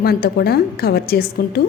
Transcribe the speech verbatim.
అంతా కూడా కవర్ చేసుకుంటూ